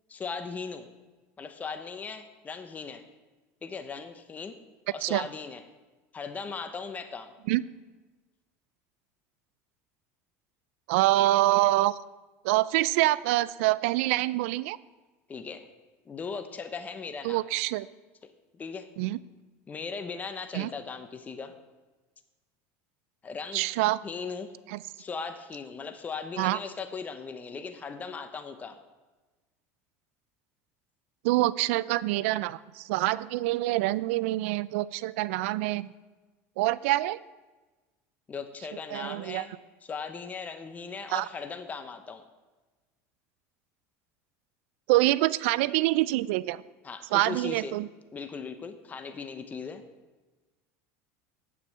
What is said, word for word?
स्वादहीन हो, मतलब स्वाद नहीं है, रंगहीन है, ठीक है, रंगहीन और अच्छा। स्वादहीन है, हरदम आता हूं मैं काम। आ, फिर से आप आ, पहली लाइन बोलेंगे? ठीक है, दो अक्षर का है मेरा नाम, दो अक्षर, ठीक है, मेरे बिना ना चलता काम किसी का, रंगहीन हूँ, स्वादहीन हूँ, मतलब स्वाद भी हाँ? नहीं है, इसका कोई रंग भी नहीं है, लेकिन हरदम आता हूँ काम। दो अक्षर का मेरा नाम, स्वाद भी नहीं है, रंग भी नहीं है, दो अक्षर का नाम है, और क्या है? दो अक्षर का नाम है, स्वादहीन है, रंगहीन है और हरदम काम आता हूँ। तो ये कुछ खाने पीने की चीज है क्या? हाँ, स्वादहीन है तो बिल्कुल बिल्कुल खाने पीने की चीज है।